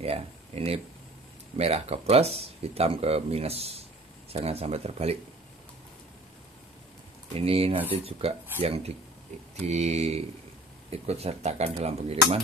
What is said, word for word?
Ya, ini merah ke plus, hitam ke minus, jangan sampai terbalik. Ini nanti juga yang di, di ikut sertakan dalam pengiriman.